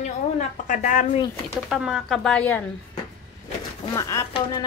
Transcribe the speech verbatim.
Oh, napakadami. Ito pa mga kabayan. Umaapaw na